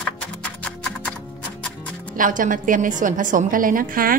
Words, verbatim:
เราจะมาเตรียมในส่วนผสมกันเลยนะคะ